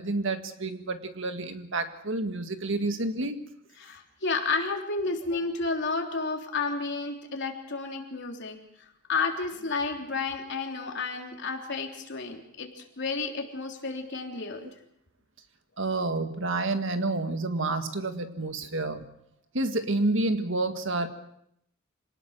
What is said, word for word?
I think that's been particularly impactful musically recently. Yeah, I have been listening to a lot of ambient electronic music. Artists like Brian Eno and Aphex Twin. It's very atmospheric and layered. Oh, Brian Eno is a master of atmosphere. His ambient works are